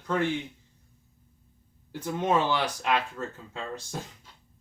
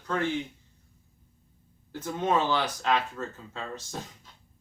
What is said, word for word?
pretty, it's a more or less accurate comparison.